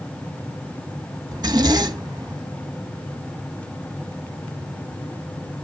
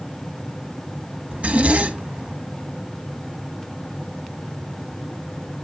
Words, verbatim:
(no speech)